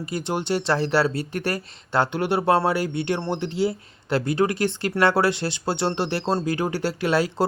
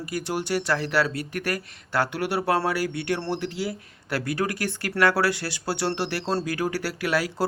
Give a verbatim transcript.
কি চলছে চাহিদার ভিত্তিতে তা তুলে ধরবো আমার এই ভিডিওর মধ্যে দিয়ে। তাই ভিডিওটিকে স্কিপ না করে শেষ পর্যন্ত দেখুন। ভিডিওটিতে একটি লাইক করুন।